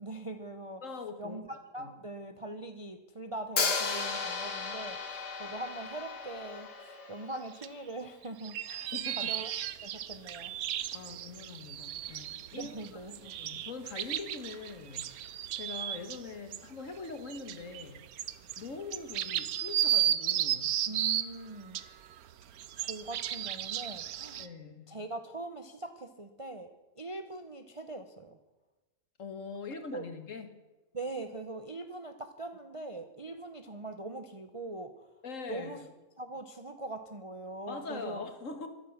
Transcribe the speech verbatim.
네 그래서 어 영상이랑 네 달리기 둘 다 되게 기분이 좋았는데 저도 한번 새롭게 영상의 취미를 가져봤으면 좋겠네요. 아 응원합니다. 네. 네 네. 저는 달리기는 제가 예전에 한번 해 보려고 했는데 너무 저기 숨이 차 가지고 음. 저 같은 경우는 네. 제가 처음에 시작했을 때 일 분이 최대였어요. 어 일 분 달리는 게? 네. 그래서 일 분을 딱 뛰었는데 일 분이 정말 너무 길고 너무 예. 숨이 차고 죽을 것 같은 거예요. 그래서 맞아요.